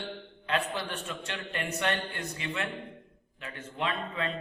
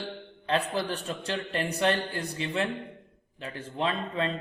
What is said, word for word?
as per the structure tensile is given, that is one twenty